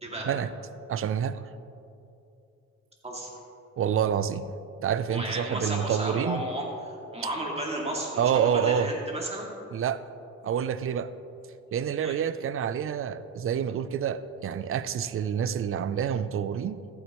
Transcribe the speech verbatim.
ليه بقى؟ منعت عشان الهاكر. بتهزر. والله العظيم. أنت عارف هو أنت يعني هم صاحب سابوا سابوا هم المطورين. هم هم عملوا بان لمصر مش اه عملوا بان اه للهند اه مثلا؟ لا، اقول لك ليه بقى. لان اللعبه ليه؟ ديت كان عليها زي ما تقول كده يعني اكسس للناس اللي عاملاها ومطورين.